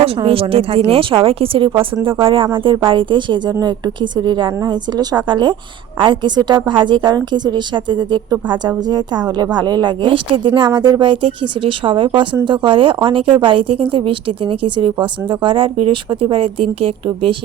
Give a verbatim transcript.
বৃষ্টির দিনে সবাই খিচুড়ি পছন্দ করে আমাদের বাড়িতে, সেজন্য একটু খিচুড়ি রান্না হয়েছিল সকালে আর কিছুটা ভাজি, কারণ খিচুড়ির সাথে যদি একটু ভাজা ভুজি হয় তাহলে ভালোই লাগে। বৃষ্টির দিনে আমাদের বাড়িতে খিচুড়ি সবাই পছন্দ করে, অনেকের বাড়িতে কিন্তু বৃষ্টির দিনে খিচুড়ি পছন্দ করে আর বৃহস্পতিবারের দিনকে একটু বেশি